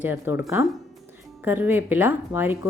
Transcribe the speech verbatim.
ചേർത്ത് കൊടുക്കാം. കറിവേപ്പില വാരിക്കോ